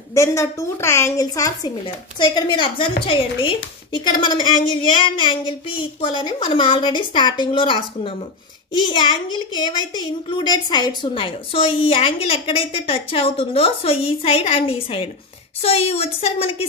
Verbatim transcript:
then the two triangles are similar. So ikkada meer observe cheyandi, ikkada manam angle A and angle P equal ani manam already starting lo raaskunnamu. ఈ angle కి ఏవైతే included sides ఉన్నాయో, so ఈ angle ఎక్కడైతే touch అవుతుందో, so ఈ side and ఈ side, so ఈ వచ్చేసరికి మనకి